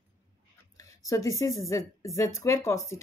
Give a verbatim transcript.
So this is z, z square cos theta